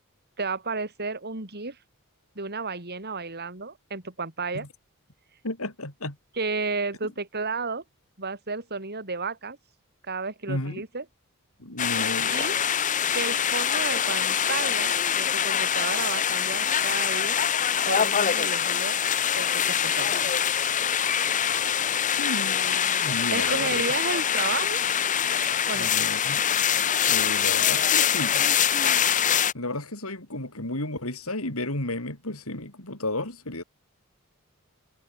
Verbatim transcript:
te va a aparecer un GIF de una ballena bailando en tu pantalla, que tu teclado va a hacer sonidos de vacas cada vez que lo Ujú. utilices, No. y que el fondo de pantalla de tu computadora va a cambiar cada día Ah, según vale, la que- tecnología que estés utilizando. No. ¿Escogerías el trabajo o no? Eh, La verdad es que soy como que muy humorista y ver un meme pues en mi computador sería